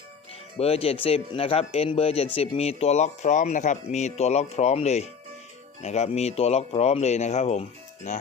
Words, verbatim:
เบอร์เจ็ดสิบนะครับ N เบอร์เจ็ดสิบมีตัวล็อกพร้อมนะครับมีตัวล็อกพร้อมเลยนะครับมีตัวล็อกพร้อมเลยนะครับผมนะ